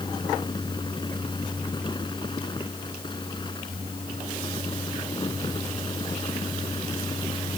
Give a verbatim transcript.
(no speech)